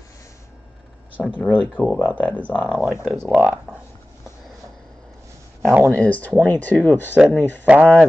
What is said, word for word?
Something really cool about that design. I like those a lot. That one is twenty-two of seventy-five.